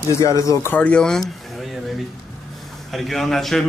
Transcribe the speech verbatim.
Just got his little cardio in. Hell yeah, baby. How to get on that treadmill?